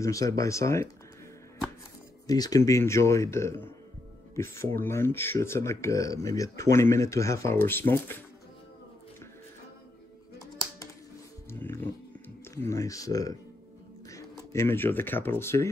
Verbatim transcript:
them side by side. These can be enjoyed uh, before lunch. It's at like a, maybe a twenty minute to half hour smoke. There you go. Nice uh, image of the capital city.